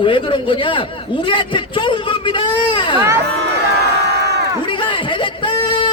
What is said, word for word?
왜 그런 거냐? 우리한테 좋은 겁니다. 우리가 해냈다.